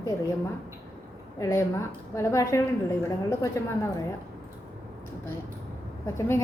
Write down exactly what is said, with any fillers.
ചെറിയമ്മ, ഇളയമ്മ, പല ഭാഷകളുണ്ടല്ലോ. ഇവിടങ്ങളിൽ കൊച്ചമ്മ എന്നാണ് പറയാം. അപ്പം കൊച്ചമ്മ